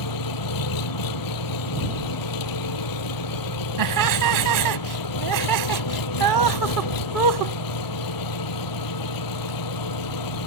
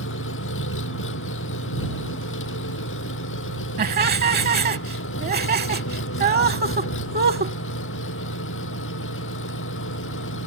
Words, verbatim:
Oh, oh.